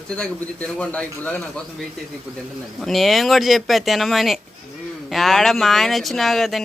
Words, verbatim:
నేను కూడా చెప్పా తినమని. ఆడ మా ఆయన వచ్చినా కదా